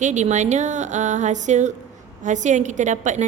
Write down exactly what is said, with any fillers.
Okay, di mana uh, hasil hasil yang kita dapat